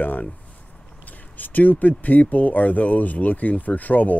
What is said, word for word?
on. Stupid people are those looking for trouble.